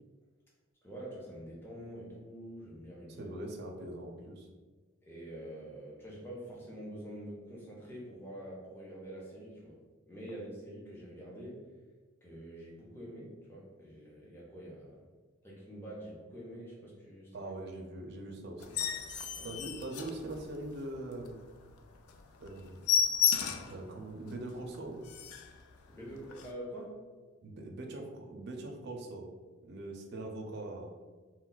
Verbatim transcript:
Parce que voilà, tu vois, ça me détend et tout, j'aime bien C'est vrai, c'est méditer. apaisant en plus. Et euh, tu vois, j'ai pas forcément besoin de me concentrer pour voir la, pour regarder la série, tu vois. Mais il y a des séries que j'ai regardées que j'ai beaucoup aimé, tu vois. Et j'ai- Il y a quoi? Il y a Breaking Bad, j'ai beaucoup aimé. Je sais pas si tu si t'as Ah ouais, regardé. j'ai vu, j'ai vu ça aussi. T'as vu, t'as vu aussi la série de. Euh, euh, comment- Better Call Saul? Mais de- euh, quoi? Be- Better, Better Call Saul. Le- C'était l'avocat.